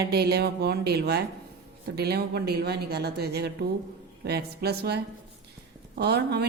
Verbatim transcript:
Del M upon del Y, तो del M upon del Y निकाला तो आ जाएगा to to x plus Y. और हमें